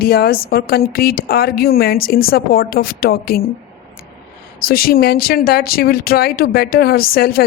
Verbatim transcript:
ideas or concrete arguments in support of talking. So she mentioned that she will try to better herself as